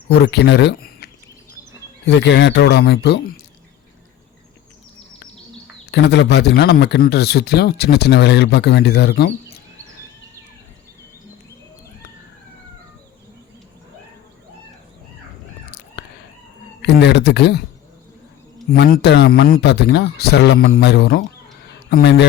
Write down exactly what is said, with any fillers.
ஒரு கிணறு. இது கிணற்றோட அமைப்பு. கிணத்துல பார்த்திங்கன்னா நம்ம கிணற்றை சுற்றியும் சின்ன சின்ன வேலைகள் பார்க்க வேண்டியதாக இருக்கும். இந்த இடத்துக்கு மண் த மண் பார்த்திங்கன்னா சரள மண் மாதிரி வரும். நம்ம இந்த